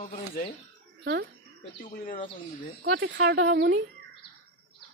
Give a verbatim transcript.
कति खाल्टो छ मुनि